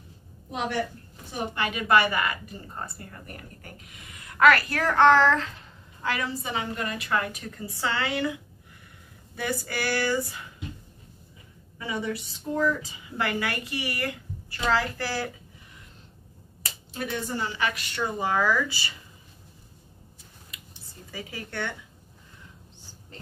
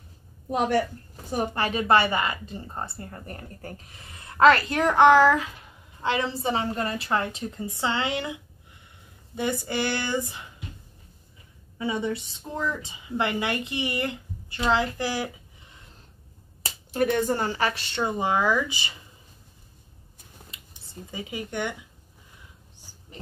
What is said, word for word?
Love it. So I did buy that. It didn't cost me hardly anything. All right, here are items that I'm gonna try to consign. This is another Skort by Nike, Dry Fit. It is in an extra large. Let's see if they take it.